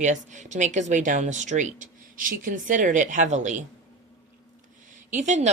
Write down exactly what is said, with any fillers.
to make his way down the street. She considered it heavily. Even though